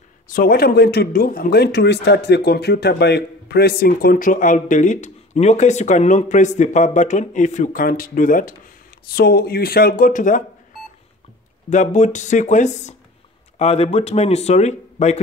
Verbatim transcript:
So what I'm going to do, I'm going to restart the computer by pressing control alt delete. In your case, you can long press the power button if you can't do that. So you shall go to the, the boot sequence, uh, the boot menu, sorry, by